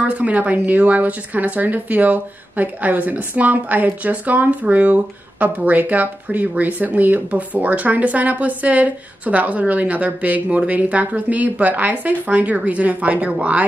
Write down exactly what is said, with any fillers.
was coming up, I knew I was just kind of starting to feel like I was in a slump. I had just gone through a breakup pretty recently before trying to sign up with S I D, so that was a really another big motivating factor with me. But I say find your reason and find your why.